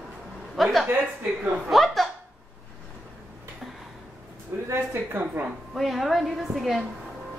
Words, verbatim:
What Where the? Where did that stick come from? What the? Where did that stick come from? Wait, how do I do this again?